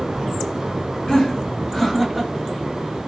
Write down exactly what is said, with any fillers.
(no speech)